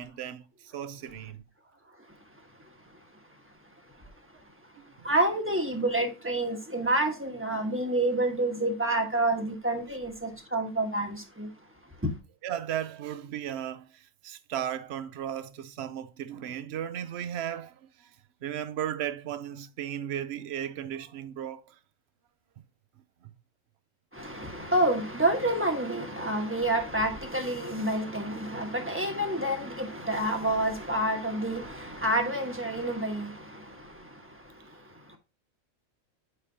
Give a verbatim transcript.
and then so serene. And the bullet trains. Imagine uh, being able to zip across the country in such comfort and speed. Yeah, that would be a stark contrast to some of the train journeys we have. Remember that one in Spain where the air conditioning broke? Oh, don't remind me. Uh, we are practically melting. Uh, but even then, it uh, was part of the adventure in a way.